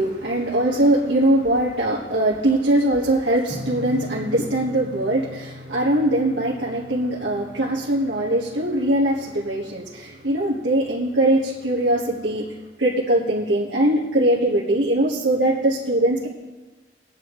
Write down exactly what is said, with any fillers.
And also, you know what, uh, uh, teachers also help students understand the world around them by connecting uh, classroom knowledge to real life situations. You know, they encourage curiosity, critical thinking and creativity, you know, so that the students